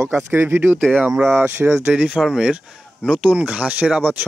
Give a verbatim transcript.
আজকের এই ভিডিওতে আমরা সিরাজ ডেইরি ফার্মের নতুন ঘাসের আবাদ